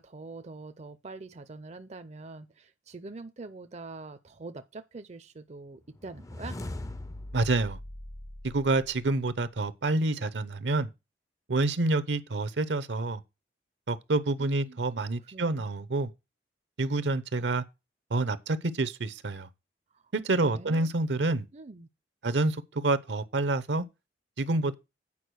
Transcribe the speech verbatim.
더 더 더 빨리 자전을 한다면 지금 형태보다 더 납작해질 수도 있다는 거야? 맞아요. 지구가 지금보다 더 빨리 자전하면 원심력이 더 세져서 벽도 부분이 음 더 많이 그렇구나. 튀어나오고 지구 전체가 더 납작해질 수 있어요. 실제로 어떤 그래? 행성들은 음. 자전 속도가 더 빨라서 지금보